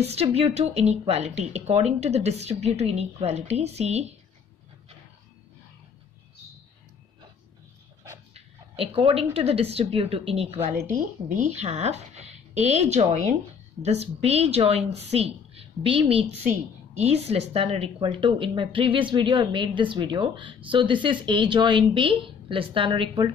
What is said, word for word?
distributive inequality. According to the distributive inequality, see, according to the distributive inequality, we have A join this B join C, B meets C is less than or equal to. In my previous video I made this video. So this is A join B less than or equal to